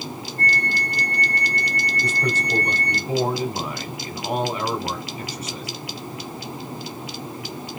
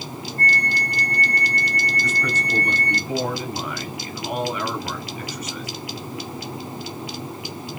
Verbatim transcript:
This principle must be borne in mind in all our market exercises.